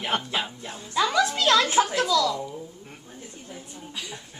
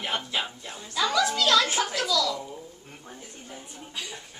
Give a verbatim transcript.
Yum, yum, yum. That must be uncomfortable.